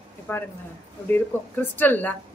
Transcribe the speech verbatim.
பாருங்க அப்படி இருக்கும் கிறிஸ்டல்ல